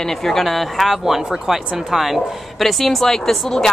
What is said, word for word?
and if you're gonna have one for quite some time. But it seems like this little guy